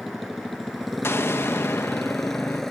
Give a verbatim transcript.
(no speech)